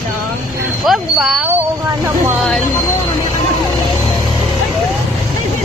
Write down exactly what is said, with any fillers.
Wag ba? Oo nga naman.